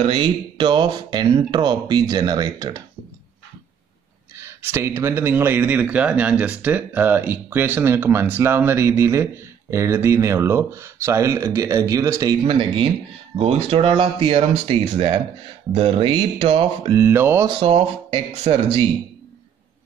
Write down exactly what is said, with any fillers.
Rate of entropy generated. Statement നിങ്ങൾ എഴുതിയെടുക്കുക. ഞാൻ just equation നിങ്ങൾക്ക് മനസ്സിലാവുന്ന രീതിയിൽ എഴുതിയെന്നേ ഉള്ളൂ. So I will give the statement again. ഗോയിസ്റ്റോഡോള theorem States that the rate of loss of exergy